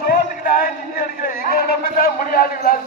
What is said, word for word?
முடியாது.